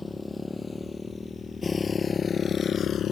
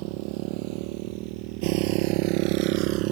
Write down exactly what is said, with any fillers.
(no speech)